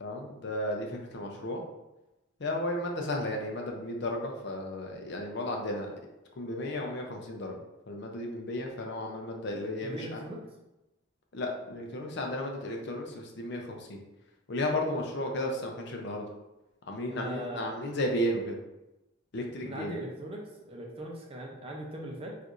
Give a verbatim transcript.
تمام، ده دي فكرة المشروع. هي هو المادة سهلة يعني، مادة بمية درجة، ف يعني المواد عندنا تكون بمية أو مية وخمسين درجة، فالمادة دي بمية، فنوعا ما المادة اللي هي مش أحلى. الالكترونكس. لا، الإلكترونيكس عندنا مادة إلكترونيكس بس دي مية وخمسين، وليها برضه مشروع كده بس ما كانش النهاردة. عاملين عاملين انا عاملين زي بيانو كده، إلكتريك انا عندي بيانو. الكترونكس الكترونكس كان عندي عندي الترم اللي فات.